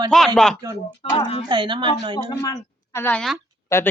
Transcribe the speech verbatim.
ทอดบ่ใส่น้ำมันหน่อยนึงน้ำมันอร่อยนะ